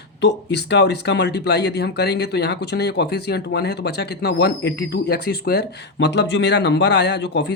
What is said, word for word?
तो इसका और इसका मल्टीप्लाई यदि हम करेंगे तो यहाँ कुछ नहीं है, कॉफिशिएंट वन है तो बचा कितना one eighty two x square. मतलब जो मेरा नंबर आया, जो कॉफी